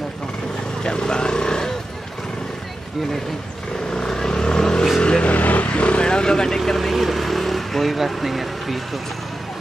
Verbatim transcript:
क्या बात है, ये देखें मैडम लोग अटैक कर देंगे, कोई बात नहीं है, पी तो